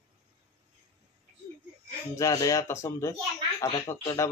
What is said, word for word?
झालंय आता समजा. आता फक्त डबा